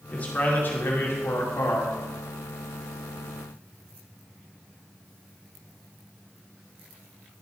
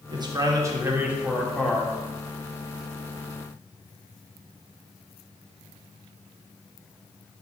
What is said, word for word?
It's rather too heavy for a car.